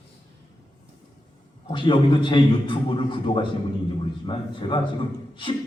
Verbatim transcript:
혹시 여기도 제 유튜브를 구독하시는 분인지 모르지만 제가 지금 십